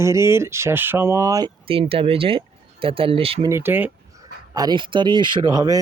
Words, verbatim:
সেহরির শেষ সময় তিনটা বেজে তেতাল্লিশ মিনিটে আর ইফতারি শুরু হবে